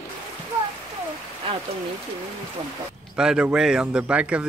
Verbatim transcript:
อ้าวตรงนี้สิไม่มีฝนตก By the way, on the back of